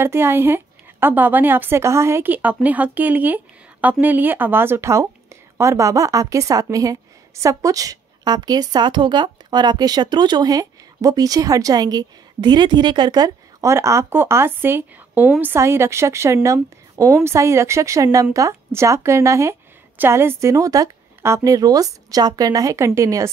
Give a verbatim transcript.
करते आए हैं। अब बाबा ने आपसे कहा है कि अपने हक के लिए अपने लिए आवाज़ उठाओ और बाबा आपके साथ में है। सब कुछ आपके साथ होगा और आपके शत्रु जो हैं वो पीछे हट जाएंगे धीरे धीरे कर कर और आपको आज से ओम साई रक्षक शरणम, ओम साई रक्षक शरणम का जाप करना है। चालीस दिनों तक आपने रोज़ जाप करना है कंटिन्यूअस।